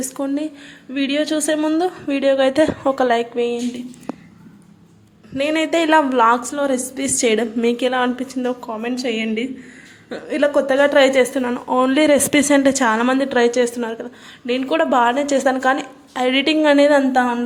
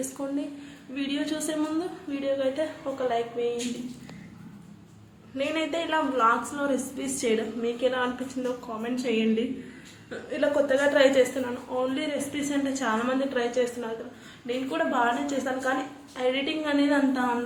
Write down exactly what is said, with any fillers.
చేసుకోండి. వీడియో చూసే ముందు వీడియోకి అయితే ఒక లైక్ వేయండి. నేనైతే ఇలా వ్లాగ్స్లో రెసిపీస్ చేయడం మీకు ఎలా అనిపించిందో కామెంట్ చేయండి. ఇలా కొత్తగా ట్రై చేస్తున్నాను. ఓన్లీ రెసిపీస్ అంటే చాలామంది ట్రై చేస్తున్నారు కదా, నేను కూడా బాగానే చేస్తాను, కానీ ఎడిటింగ్ అనేది అంత